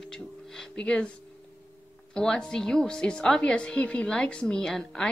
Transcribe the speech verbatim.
to, because what's the use? It's obvious if he likes me and I